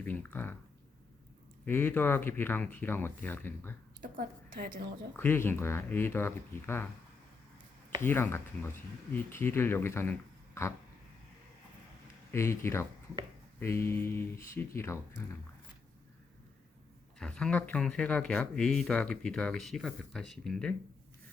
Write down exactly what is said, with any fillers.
이니까 A 더하기 B랑 D랑 어때야 되는 거야? 똑같아야 되는 거죠? 그 얘기인 거야. A 더하기 B가 D랑 같은 거지. 이 D를 여기서는 각 에이 디라고 에이 씨 디라고 표현한 거야. 자, 삼각형 세각의 합 A 더하기 B 더하기 C가 백팔십인데